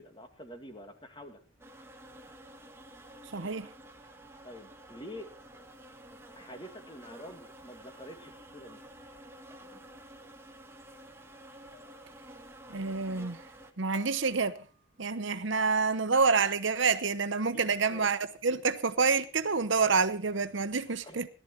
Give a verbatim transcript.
الأقصى الذي باركنا حوله. صحيح. طيب ليه حادثة المعراج ما اتذكرتش في السورة دي؟ آه، ما عنديش إجابة، يعني احنا ندور على إجابات، يعني أنا ممكن أجمع أسئلتك في فايل كده وندور على إجابات، ما عنديش مشكلة.